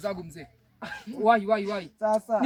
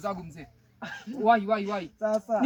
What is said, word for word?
zangu mzee. Wai wai wai. Sasa